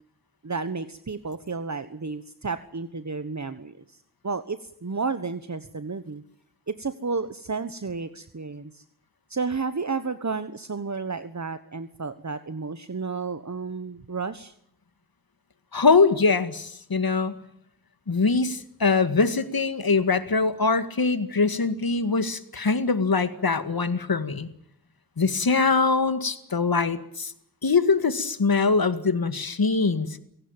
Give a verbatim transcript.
that makes people feel like they've stepped into their memories. Well, it's more than just a movie, it's a full sensory experience. So, have you ever gone somewhere like that and felt that emotional um, rush? Oh, yes, you know, vis- uh, visiting a retro arcade recently was kind of like that one for me. The sounds, the lights, even the smell of the machines.